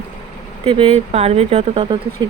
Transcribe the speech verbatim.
দেবে, পারবে যত তত তো